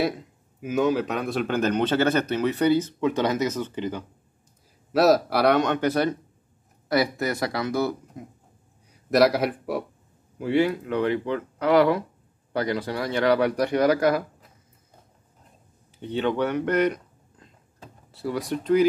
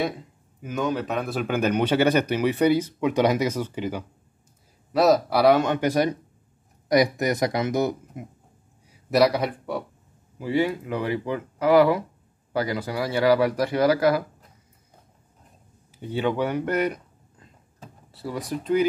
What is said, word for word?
no me paran de sorprender. Muchas gracias, estoy muy feliz por toda la gente que se ha suscrito. Nada, ahora vamos a empezar este, sacando de la caja el pop. Muy bien, lo abrí por abajo para que no se me dañara la parte de arriba de la caja. Aquí lo pueden ver. Silvester Tweety.